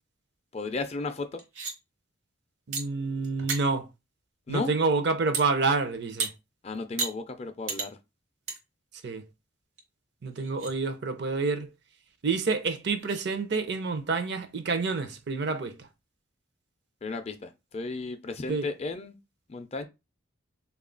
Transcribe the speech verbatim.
¿Podría hacer una foto? Mm, no. no. No tengo boca, pero puedo hablar, dice. Ah, no tengo boca, pero puedo hablar. Sí. No tengo oídos, pero puedo oír. Dice, estoy presente en montañas y cañones. Primera pista. Primera pista. Estoy presente sí. en montañas.